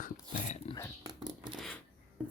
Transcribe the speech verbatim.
คือแปดนะ